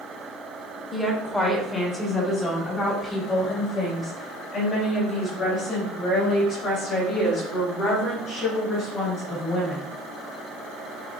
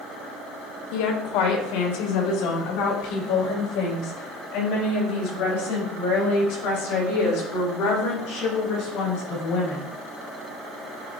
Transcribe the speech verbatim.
He had quiet fancies of his own about people and things, and many of these reticent, rarely expressed ideas were reverent, chivalrous ones of women.